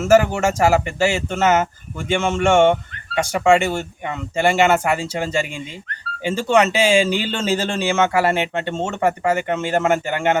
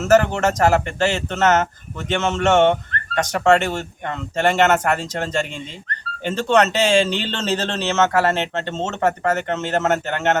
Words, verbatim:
అందరూ కూడా చాలా పెద్ద ఎత్తున ఉద్యమంలో కష్టపడి తెలంగాణ సాధించడం జరిగింది. ఎందుకు అంటే నీళ్లు, నిధులు, నియామకాలు అనేటువంటి మూడు ప్రతిపాదక మీద మనం తెలంగాణ